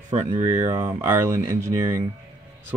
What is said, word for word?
front and rear um, Ireland Engineering